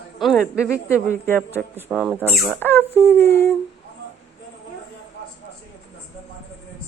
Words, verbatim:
Evet, bebekle birlikte yapacakmış Muhammed amca. Aferin.